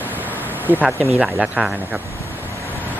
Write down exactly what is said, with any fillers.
ที่พักจะมีหลายราคานะครับ